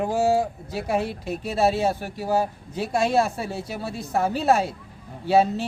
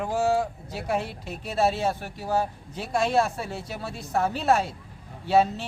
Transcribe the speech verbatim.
सर्व जे काही ठेकेदारी असो किंवा जे काही असेल याच्यामध्ये सामील आहेत यांनी